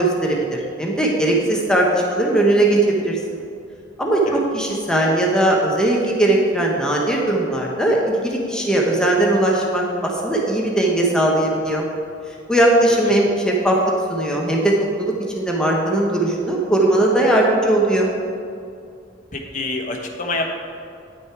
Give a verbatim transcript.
gösterebilir hem de gereksiz tartışmaların önüne geçebilirsin. Ama çok kişisel ya da özel ilgi gerektiren nadir durumlarda ilgili kişiye özelden ulaşmak aslında iyi bir denge sağlayabiliyor. Bu yaklaşım hem şeffaflık sunuyor hem de topluluk içinde markanın duruşunu korumana da yardımcı oluyor. Peki açıklama yap